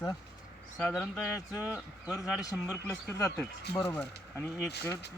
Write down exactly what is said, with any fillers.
साधारणतः याचं पर झाड शंभर प्लस तर जातेच. बरोबर. आणि एक